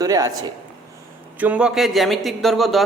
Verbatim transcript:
ধরে আছে। চুম্বকের জ্যামিতিক দৈর্ঘ্য দশ